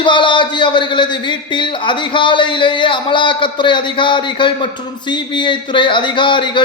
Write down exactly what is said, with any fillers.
பாலாஜி அவர்களது வீட்டில் அதிகாலையிலேயே அமலாக்கத்துறை அதிகாரிகள் மற்றும் சிபிஐ துறை அதிகாரிகள்